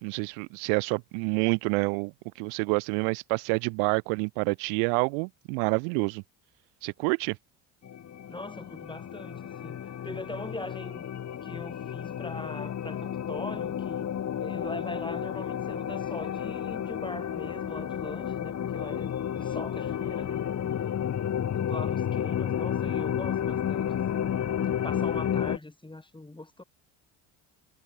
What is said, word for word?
Não sei se, se é só muito, né, o, o que você gosta também, mas passear de barco ali em Paraty é algo maravilhoso. Você curte? Nossa, eu curto bastante, assim. Teve até uma viagem que eu fiz pra, pra Capitólio, que ele vai, vai lá, normalmente você anda só de, de barco mesmo, lá de lanche, né? Porque lá é só cachoeira, né? Lá nos climas, nossa, eu gosto bastante, assim. Passar uma tarde, assim, acho gostoso.